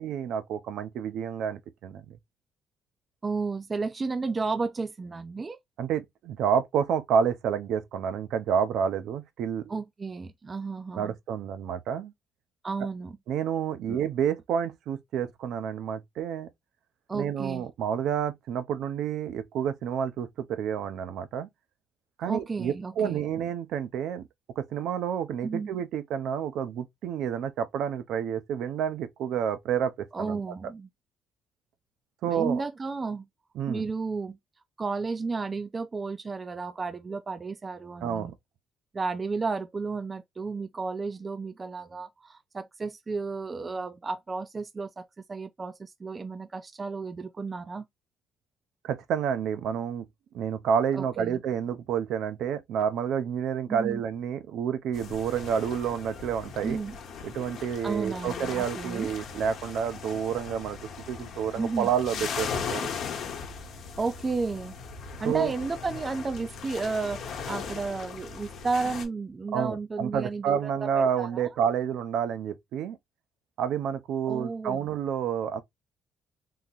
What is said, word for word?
నాకు ఒక మంచి విజయంగా అనిపించిందండి. ఓహ్! సెలక్షన్ అంటే జాబొచ్చేసిందా అండి? అంటే జాబ్ కోసం ఒక కాలేజ్ సెలెక్ట్ జేసుకున్నాను. ఇంకా జాబ్ రాలేదు. Still okay. ఆహాహా! నడుస్తుందనమాట. అ అవును. నేను ఏ బేస్ పాయింట్స్ చూస్ చేసుకున్నాననమాటే, నేను ఓకే. మామూలుగా చిన్నప్పటి నుండి ఎక్కువగా సినిమాలు చూస్తూ పెరిగేవాడిననమాట. కానీ ఓకే. ఎక్కువ ఓకే. నేనేంటంటే, ఒక సినిమాలో ఒక హ్మ్. నెగటివిటీ కన్నా, ఒక గుడ్ థింగ్ ఏదన్నా చెప్పడానికి ట్రై చేసి, వినడానికి ఎక్కువగా ఓహ్! ప్రేరేపిస్తాననమాట. సో ఇందాక హ్మ్. మీరు కాలేజ్‌ని అడవితో పోల్చారు గదా! ఒక అడవిలో పడేశారు అని. అవును. ఇప్పుడు అడవిలో అరుపులు అన్నట్టు మీ కాలేజ్‌లో మీకలాగా సక్సెస్ ఆహ్, ఆ ప్రాసెస్‌లో సక్సెస్ అయ్యే ప్రాసెస్‌లో ఏమైనా కష్టాలు ఎదుర్కొన్నారా? ఖచ్చితంగా అండి. మనం నేను కాలేజ్‌ని ఒక ఓకే. అడవితో ఎందుకు పోల్చానంటే, నార్మల్‌గా ఇంజినీరింగ్ హ్మ్. కాలేజీలన్నీ ఊరికి దూరంగా అడవుల్లో ఉన్నట్లే ఉంటాయి. హ్మ్. ఎటువంటి అవునండి. సౌకర్యాలకి ఓకే. లేకుండా దూరంగా మనకు సిటీకి దూరంగా హుహు. పొలాల్లో పెట్టేవాళ్ళు. ఓకే. సో, అంటే ఎందుకని అంత విస్తీ ఆహ్, అక్కడ వి విస్తారంగా అవును. అంత ఉంటుంది అని దూరంగా విస్తారణంగా పెడతారా? ఉండే కాలేజీలుండాలని జెప్పి, అవి మనకు ఓహ్! టౌనుల్లో